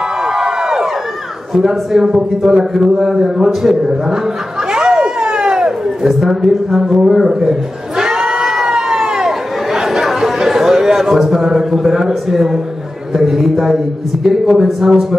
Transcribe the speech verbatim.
curarse un poquito la cruda de anoche, ¿verdad? ¿Están bien hangover o qué? Pues para recuperarse un tequilita y, y si quieren comenzamos con